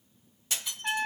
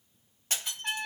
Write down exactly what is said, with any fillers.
(no speech)